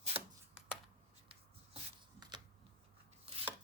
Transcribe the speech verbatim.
(no speech)